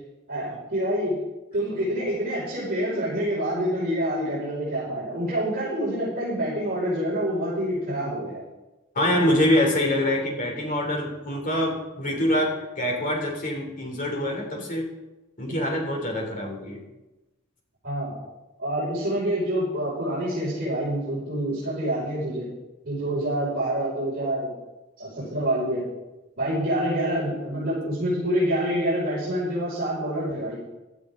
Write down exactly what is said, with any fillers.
अ, कि भाई तुम इतने इतने अच्छे प्लेयर्स रखने के बाद भी तुम ये हाल कर रहे हो तो क्या फायदा उनका उनका ना मुझे लगता है कि बैटिंग ऑर्डर जो है ना वो बहुत ही खराब हो गया है। हाँ यार, मुझे भी ऐसा ही लग रहा है कि बैटिंग ऑर्डर उनका, ऋतुराज गायकवाड़ जब से इंजर्ड हुआ है ना, तब से उनकी हालत बहुत ज्यादा खराब हो गई है। हाँ, और उस समय के जो प- पुराने सीएसके भाई तू तू उसका तो याद ही है तुझे, जो दो हजार बारह दो हजार सत्रह वाली है भाई, ग्यारह ग्यारह मतलब उसमें तो पूरे ग्यारह के ग्यारह बैट्समैन थे और सात बॉलर थे भाई।